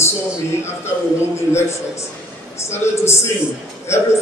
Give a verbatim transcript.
Saw me after we won the elections, started to sing. Everything